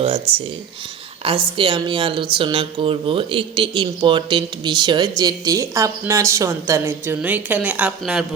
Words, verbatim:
আছে। আজকে আমি আলোচনা করব একটি ইম্পর্টেন্ট বিষয়, যেটি আপনার সন্তানের জন্য। এখানে আপনার